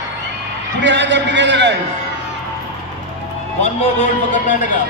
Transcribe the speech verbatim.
Put your hands up together, guys. One more gold for Karnataka.